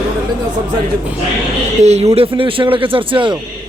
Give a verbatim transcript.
ഈ U D എഫിന്റെ വിഷയങ്ങളൊക്കെ ചർച്ചയായോ?